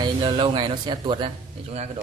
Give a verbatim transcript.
lâu ngày nó sẽ tuột ra thì chúng ta cứ đổ